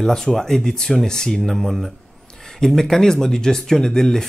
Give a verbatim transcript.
la sua edizione Cinnamon. Il meccanismo di gestione delle